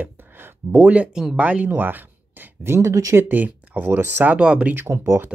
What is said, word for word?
Bolha em baile no ar, vinda do Tietê, alvoroçado ao abrir de comporta.